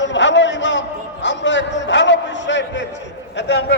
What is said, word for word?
ভালো ইমাম আমরা একজন ভালো বিষয় পেয়েছি, এতে আমরা